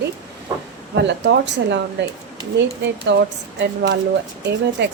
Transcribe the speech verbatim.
వాళ్ళ థాట్స్ ఎలా ఉన్నాయి, లేట్ నైట్ థాట్స్ అండ్ వాళ్ళు ఏమైతే